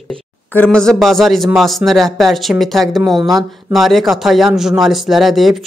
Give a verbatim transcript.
Qırmızı Bazar icmasının rəhbər kimi təqdim olunan Narek Atayan jurnalistlərə deyib ki,